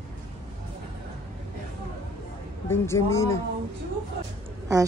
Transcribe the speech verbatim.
Benjamina.